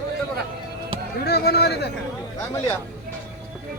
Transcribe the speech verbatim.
video बनवायला काय म्हणल्या